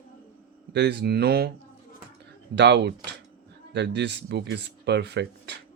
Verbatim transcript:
There is no doubt that this book is perfect.